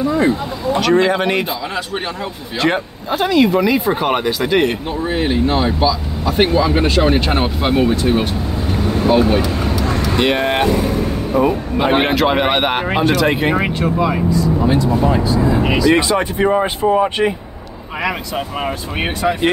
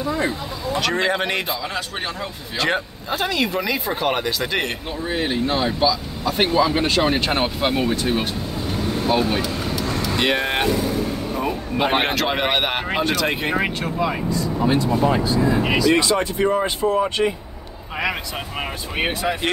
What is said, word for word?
I don't know. Do you really have a need? I know that's really unhelpful for you. Do you have, I don't think you've got a need for a car like this though, do you? Not really, no. But I think what I'm going to show on your channel, I prefer more with two wheels. Oh boy. Yeah. Oh, maybe we don't drive it like that. You're Undertaking. Your, you're into your bikes. I'm into my bikes, yeah. yeah Are you excited for your R S four, Archie? I am excited for my R S four. Are you excited for